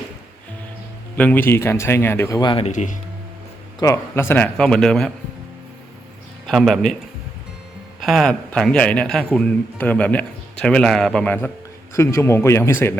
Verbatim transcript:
เรื่องวิธีการใช้งานเดี๋ยวค่อยว่ากันอีกทีก็ลักษณะก็เหมือนเดิมครับทำแบบนี้ถ้าถังใหญ่เนี่ยถ้าคุณเติมแบบเนี้ยใช้เวลาประมาณสักครึ่งชั่วโมงก็ยังไม่เสร็จ